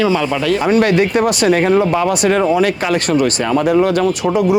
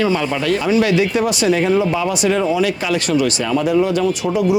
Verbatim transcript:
মাল পাঠাই। আমিন ভাই দেখতে পাচ্ছেন এখানে হলো বাবা সেটের অনেক কালেকশন রয়েছে আমাদের হলো যেমন ছোট গ্রুপ